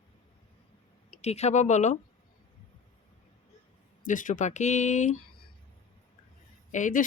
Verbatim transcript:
কি খাবা বলো দুষ্টু পাখি? এই